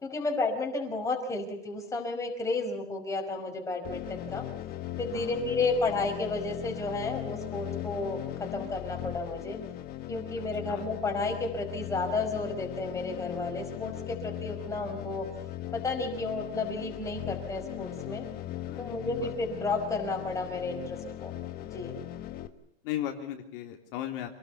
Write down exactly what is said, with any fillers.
क्योंकि मैं बैडमिंटन बहुत खेलती थी, उस समय में क्रेज़ हो गया था मुझे बैडमिंटन का। फिर धीरे-धीरे पढ़ाई के वजह से जो है वो स्पोर्ट्स को ख़त्म करना पड़ा मुझे, क्योंकि मेरे घर में पढ़ाई के प्रति ज़्यादा ज़ोर देते हैं मेरे घर वाले, स्पोर्ट्स के प्रति उतना उनको पता नहीं क्यों उतना बिलीव नहीं करते हैं स्पोर्ट्स में, तो मुझे भी फिर ड्रॉप करना पड़ा मेरे इंटरेस्ट को। जी। नहीं, वाक़ई में देखिए समझ में आता